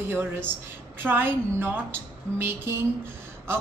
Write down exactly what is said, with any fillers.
here is try not making a